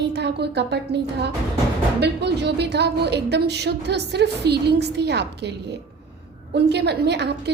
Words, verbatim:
नहीं था, कोई कपट नहीं था, बिल्कुल जो भी था वो एकदम शुद्ध सिर्फ फीलिंग्स थी आपके लिए। उनके मन में आपके